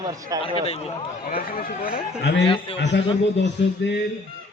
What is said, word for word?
আমি আশা করব দর্শকদের